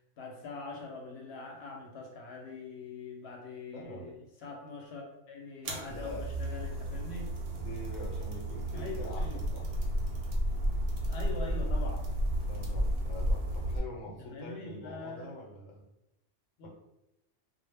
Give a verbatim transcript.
بعد الساعة عشرة بالليل أعمل تاسك عادي، بعد الساعة اتناشر تاني عادي أقوم أشتغل. أنت فاهمني؟ أيوه أيوه أيوه طبعا. طب حلو، مبسوط طيب بالموضوع ده ولا؟